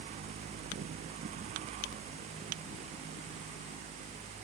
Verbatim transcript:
(no speech)